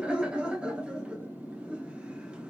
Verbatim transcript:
(no speech)